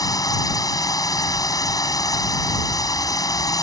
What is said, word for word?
(no speech)